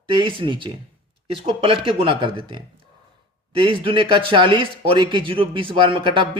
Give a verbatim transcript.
तेईस नीचे, इसको पलट के गुना कर देते हैं। तेईस दूने का छियालीस और एक ही जीरो बीस बार में कटा